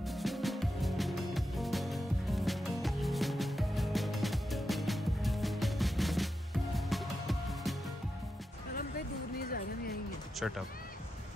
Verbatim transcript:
हम कहीं दूर नहीं जा रहे, हम यहीं हैं। Shut up.